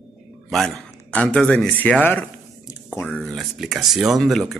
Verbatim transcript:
Bueno, antes de iniciar con la explicación de lo que